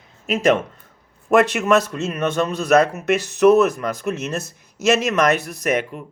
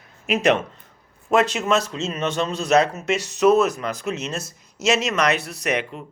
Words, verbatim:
Então, o artigo masculino nós vamos usar com pessoas masculinas e animais do século